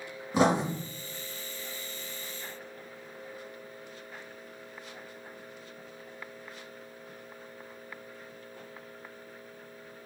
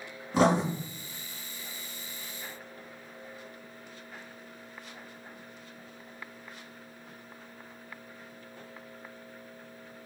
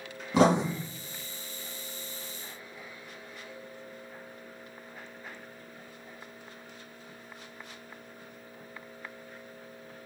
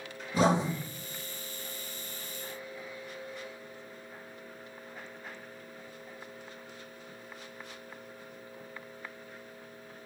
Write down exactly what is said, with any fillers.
(no speech)